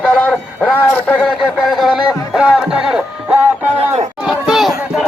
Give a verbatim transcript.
Ram turgor के पैर में राम टगर